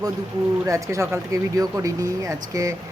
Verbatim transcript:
দুপুর আজকে সকাল থেকে ভিডিও করিনি, আজকে